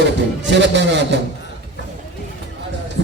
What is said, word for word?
சிறப்பான ஆட்டம்.